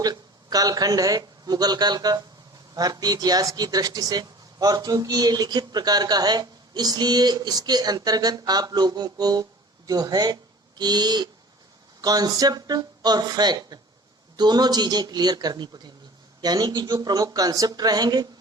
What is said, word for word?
कालखंड है मुगल काल का भारतीय इतिहास की दृष्टि से, और चूंकि ये लिखित प्रकार का है इसलिए इसके अंतर्गत आप लोगों को जो है कि कॉन्सेप्ट और फैक्ट दोनों चीजें क्लियर करनी पड़ेंगी। यानी कि जो प्रमुख कॉन्सेप्ट रहेंगे